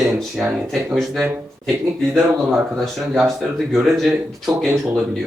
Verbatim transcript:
genç. Yani teknolojide teknik lider olan arkadaşların yaşları da görece çok genç olabiliyor.